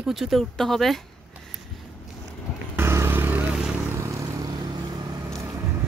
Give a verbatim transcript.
উঁচুতে উঠতে হবে।